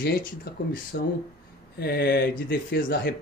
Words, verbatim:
Gente da Comissão é, de Defesa da República.